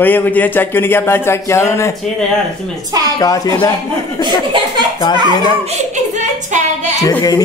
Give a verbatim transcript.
ये कुछ नहीं, चेक क्यों नहीं किया? पैर चेक किया उन्होंने? छेद है यार इसमें। कहाँ छेद है? कहाँ छेद है? इसमें छेद है।